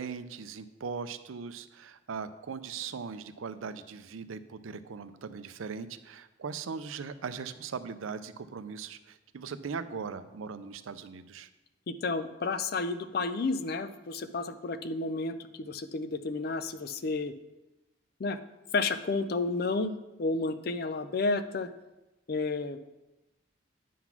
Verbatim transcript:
diferentes, impostos, ah, condições de qualidade de vida e poder econômico também diferente. Quais são os re- as responsabilidades e compromissos que você tem agora morando nos Estados Unidos? Então, para sair do país, né, você passa por aquele momento que você tem que determinar se você, né, fecha a conta ou não, ou mantém ela aberta. É,